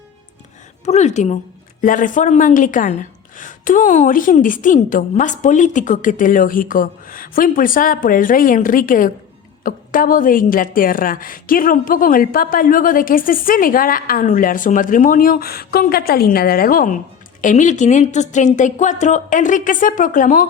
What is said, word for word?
Por último, la Reforma Anglicana tuvo un origen distinto, más político que teológico. Fue impulsada por el rey Enrique octavo de Inglaterra, quien rompió con el Papa luego de que éste se negara a anular su matrimonio con Catalina de Aragón. En mil quinientos treinta y cuatro, Enrique se proclamó